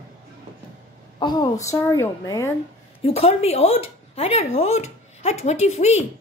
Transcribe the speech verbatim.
Oh, sorry, old man. You call me old? I'm not old. I'm twenty-three.